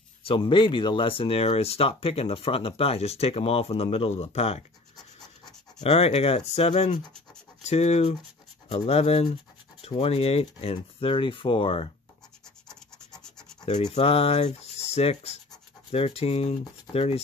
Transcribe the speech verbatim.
So maybe the lesson there is stop picking the front and the back. Just take them all from the middle of the pack. All right, I got seven, two, eleven, twenty-eight, and thirty-four. thirty-five, six, thirteen, thirty-six.